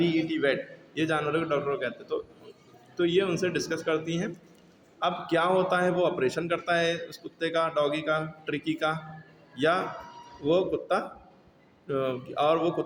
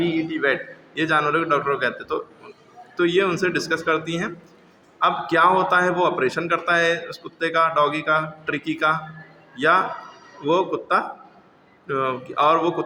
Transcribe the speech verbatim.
ईट wait, ये जानवरों के डॉक्टर कहते हैं। तो तो ये उनसे डिस्कस करती हैं। अब क्या होता है, वो ऑपरेशन करता है उस कुत्ते का, डॉगी का, ट्रिकी का, या वो कुत्ता और वो